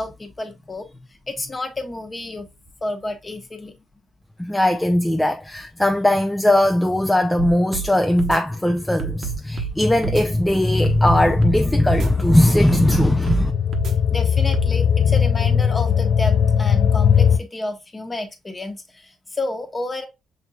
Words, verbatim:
how people cope. It's not a movie you forgot easily. Yeah, I can see that. Sometimes uh, those are the most uh, impactful films, even if they are difficult to sit through. Definitely, it's a reminder of the depth and complexity of human experience. So, over